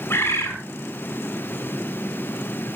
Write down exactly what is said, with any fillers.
(no speech)